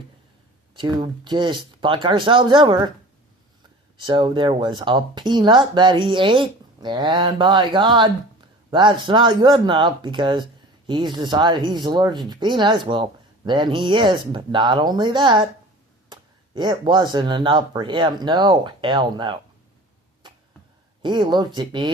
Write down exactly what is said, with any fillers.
to just fuck ourselves over. So there was a peanut that he ate, and by God, that's not good enough because he's decided he's allergic to peanuts. Well, then he is, but not only that, it wasn't enough for him. No, hell no. He looked at me